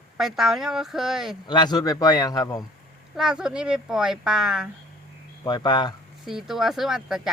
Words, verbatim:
ไปเต่าเนี่ยก็เคยล่าสุดไปปล่อยยังครับผมล่าสุดนี้ไปปล่อยปลาปล่อยปลาสี่ตัวซื้อมาจาก